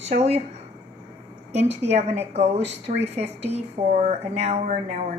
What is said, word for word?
So into the oven it goes, three fifty for an hour, an hour